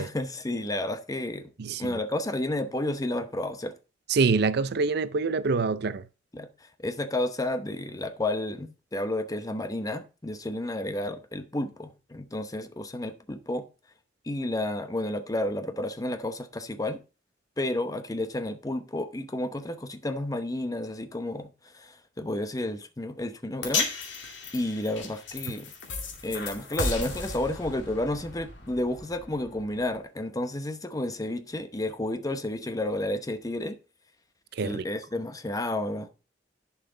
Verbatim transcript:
Sí, la verdad es que, bueno, Buenísimo. la causa rellena de pollo sí la habrás probado, ¿cierto? Sí, la causa rellena de pollo la he probado, claro. Claro. Esta causa de la cual te hablo de que es la marina, le suelen agregar el pulpo. Entonces usan el pulpo y la, bueno, la, claro, la preparación de la causa es casi igual, pero aquí le echan el pulpo y como que otras cositas más marinas, así como te podría decir el chuño, el chuño creo. Y la verdad es que eh, la mezcla, la mezcla de sabores como que el peruano siempre le gusta como que combinar. Entonces esto con el ceviche y el juguito del ceviche, claro, con la leche de tigre, Qué el- es rico. demasiado, ¿verdad?